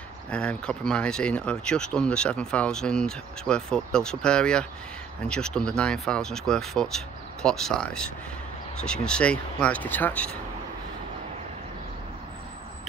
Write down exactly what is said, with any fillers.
um, compromising of just under seven thousand square foot built-up area and just under nine thousand square foot plot size. So as you can see, where it's detached,